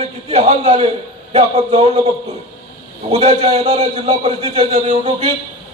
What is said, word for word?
किती हाल झाले हे आपण जवळ बघतोय. उद्याच्या येणाऱ्या जिल्हा परिषदेच्या निवडणुकीत